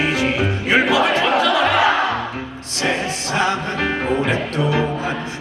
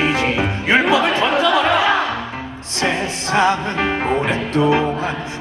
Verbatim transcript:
율법을 던져버려. 세상은 오랫동안